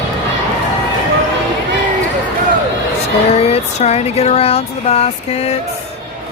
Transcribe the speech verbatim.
Chariots trying to get around to the basket.